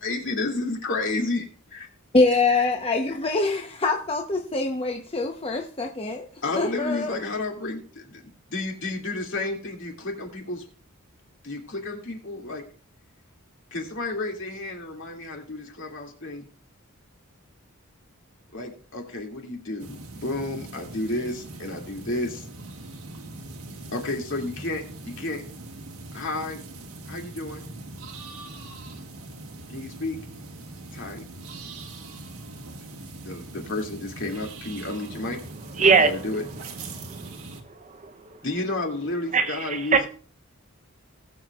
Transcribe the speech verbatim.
crazy. This is crazy. Yeah, I, you I felt the same way too for a second. I literally was like, how do I bring? Do you do you do the same thing? Do you click on people's? Do you click on people like? Can somebody raise their hand and remind me how to do this Clubhouse thing? Like, okay, what do you do? Boom, I do this and I do this. Okay, so you can't, you can't, hi, how you doing? Can you speak? Hi. The, the person just came up. Can you unmute your mic? Yes. How to do it? Do you know I literally forgot how to use it?